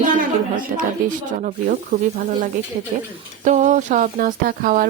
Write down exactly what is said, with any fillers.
শুটকির ভর্তাটা বেশ জনপ্রিয়, খুবই ভালো লাগে খেতে। তো সব নাস্তা খাওয়ার